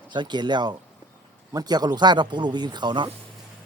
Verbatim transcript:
สังเกตแล้วมันเกี่ยวกับลูกชายเราปลุกลูกไปกินข้าวเนาะ